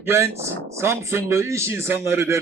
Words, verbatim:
Genç Samsunlu İş İnsanları Derneği